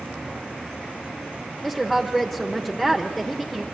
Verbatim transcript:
Mister Hobbs read so much about it that he became